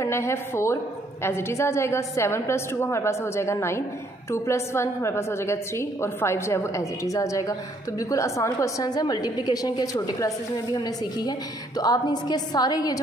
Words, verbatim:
करना है four as it is आ जाएगा, सेवन प्लस टू हमारे पास हो जाएगा नाइन, टू प्लस वन हमारे पास हो जाएगा थ्री और फाइव जो है वो एज इट इज़ आ जाएगा। तो बिल्कुल आसान क्वेश्चन है, मल्टीप्लिकेशन के छोटे क्लासेस में भी हमने सीखी है। तो आपने इसके सारे ये जो